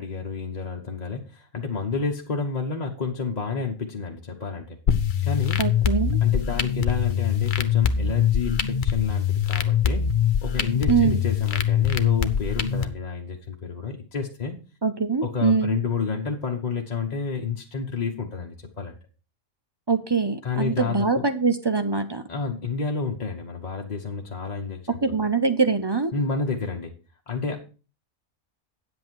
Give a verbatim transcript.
అడిగారు. ఏం చేయాలో అర్థం కాలే. అంటే మందులేసుకోవడం వల్ల నాకు కొంచెం బానే అనిపించిందండి చెప్పాలంటే. కానీ ఓకే. అంటే దానికి ఎలాగంటే అండి కొంచెం ఎలర్జీ ఇన్ఫెక్షన్ లాంటిది కాబట్టి ఒక ఇంజెక్షన్ హ్మ్. ఇచ్చేసామంటే అండి ఏదో పేరుంటదండి ఆ ఇంజెక్షన్ పేరు గూడా. ఇచ్చేస్తే ఓకే. ఒక హ్మ్. రెండు, మూడు గంటలు పనుకొని లేచామంటే ఇన్‌స్టంట్ రిలీఫ్ ఉంటదండి చెప్పాలంటే. ఓకే. కానీ అంత బాగా దాదాపు పనిచేస్తదనమాట. ఆ! ఇండియాలో ఉంటాయండి. మన భారతదేశంలో చాలా ఓకే. ఇంజెక్షన్స్ మన ఉంటాయి. దగ్గరేనా? హ్మ్. మన దగ్గరండి. అంటే